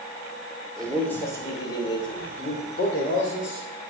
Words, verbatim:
em muitas facilidades muito poderosas